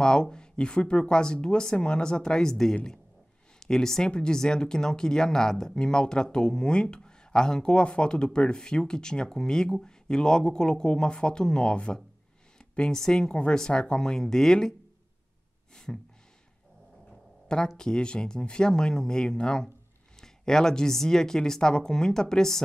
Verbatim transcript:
mal e fui por quase duas semanas atrás dele. Ele sempre dizendo que não queria nada, me maltratou muito, arrancou a foto do perfil que tinha comigo e logo colocou uma foto nova. Pensei em conversar com a mãe dele. Pra quê, gente? Não enfia a mãe no meio, não. Ela dizia que ele estava com muita pressão.